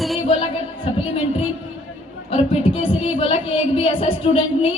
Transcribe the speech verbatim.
इसलिए बोला कि सप्लीमेंट्री और पिट के इसलिए बोला कि एक भी ऐसा स्टूडेंट नहीं